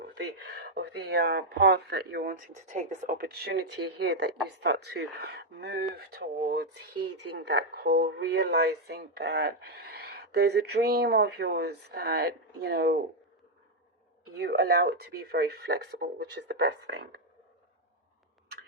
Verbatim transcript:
of the of the uh, path that you're wanting to take, this opportunity here that you start to move towards, heeding that call, realizing that there's a dream of yours that, you know, you allow it to be very flexible, which is the best thing.